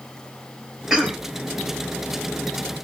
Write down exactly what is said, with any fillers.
(no speech)